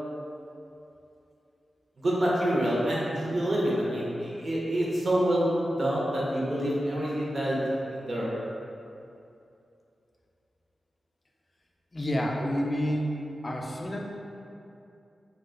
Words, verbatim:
good material, and you believe in it. It, it. It's so well done that you believe everything that is in, in there. Yeah, we mean I've seen it.